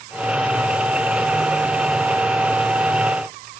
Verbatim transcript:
(no speech)